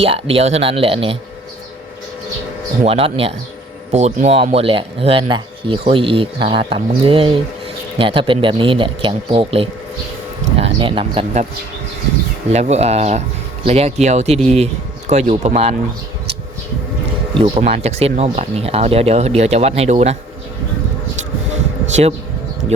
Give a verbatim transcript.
เดียวเท่านั้นแหละเนี่ยหัวน็อตเนี่ยปูดงอหมดแหละเพื่อนนะขี่คุยอีกหาต่ำมึงเลยเนี่ยถ้าเป็นแบบนี้เนี่ยแข็งโปกเลยแนะนำกันครับแล้วระยะเกี่ยวที่ดีก็อยู่ประมาณอยู่ประมาณจากเส้นนอกบัตรนี่เอาเดี๋ยวเดี๋ยวเดี๋ยวจะวัดให้ดูนะชึบ